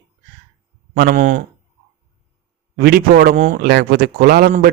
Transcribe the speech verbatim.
మనము విడిపోవడము లేకపోతే కులాలను బట్టి